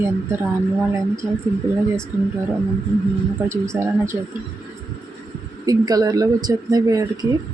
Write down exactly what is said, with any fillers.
ఎంత రాని వాళ్ళైనా చాలా సింపుల్గా చేసుకుంటారు అని అనుకుంటున్నాను. అక్కడ చూసారా నా చేతి పింక్ కలర్లోకి వచ్చేస్తున్నాయి వేడికి.